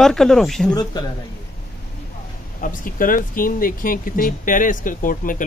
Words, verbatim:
और colour option colour है ये। आप इसकी कलर स्कीम देखें, कितनी प्यारे इस कोट में